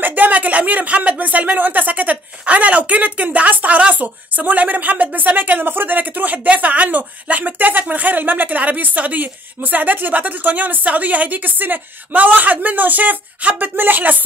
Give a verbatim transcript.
قدامك الامير محمد بن سلمان وانت سكتت. انا لو كنت كنت دعست على راسه سمو الامير محمد بن سلمان كان المفروض انك تروح تدافع عنه لحم كتافك من خير المملكه العربيه السعوديه. المساعدات اللي بعتت القنيون السعوديه هيديك السنه ما واحد منهم شاف حبه ملح للسوق.